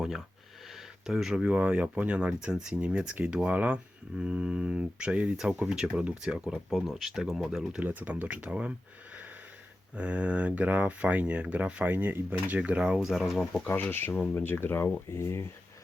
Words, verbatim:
Japonia. To już robiła Japonia na licencji niemieckiej Duala. Hmm, przejęli całkowicie produkcję akurat ponoć tego modelu, tyle co tam doczytałem. E, gra fajnie, gra fajnie i będzie grał, zaraz Wam pokażę, z czym on będzie grał i